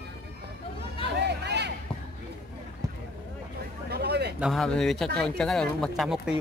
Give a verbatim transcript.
Đồng hào thì chắc cho chắc là một trăm một tỷ